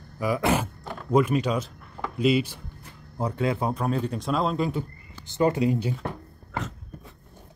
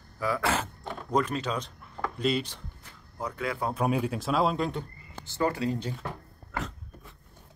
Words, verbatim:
uh, voltmeter, leads are clear from, from everything. So now I'm going to start the engine.